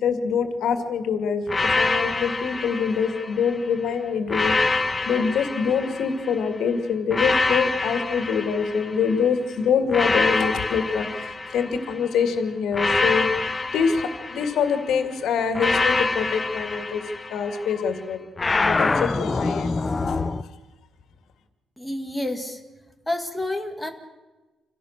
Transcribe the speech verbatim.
Just don't ask me to rest because I'm not the people who just don't remind me to. They just don't seek for attention. They just don't ask me to rest. And they just don't want any like uh, lengthy conversation here. So these these are the things uh, helps me to protect my mental uh, space as well. So that's it from my end. Yes, a slowing